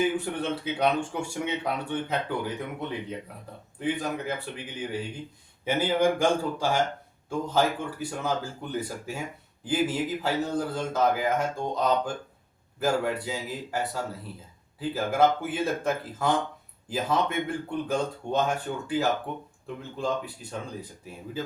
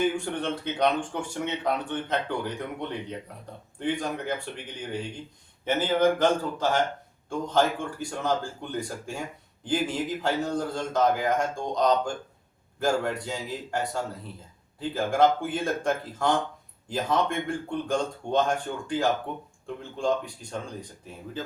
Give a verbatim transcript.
उस रिजल्ट के कारण, उस क्वेश्चन के कारण जो इफेक्ट हो रहे थे उनको ले लिया गया था। तो ये जानकारी आप सभी के लिए रहेगी। यानी अगर गलत होता है तो हाई कोर्ट की शरण आप बिल्कुल ले सकते हैं। ये नहीं है कि फाइनल रिजल्ट आ गया है तो आप घर बैठ जाएंगे, ऐसा नहीं है, ठीक है। अगर आपको ये लगता है कि हाँ यहाँ पे बिल्कुल गलत हुआ है, श्योरिटी आपको, तो बिल्कुल आप इसकी शरण ले सकते हैं। वीडियो